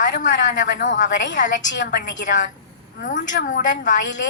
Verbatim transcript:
தாறுமாறானவனோ அவரை அலட்சியம் பண்ணுகிறான். மூன்று மூடன் வாயிலே